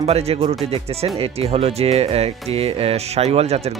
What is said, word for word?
নম্বরে যে গরুটি দেখতেছেন এটি হলো যে একটি শাইওয়াল জাতের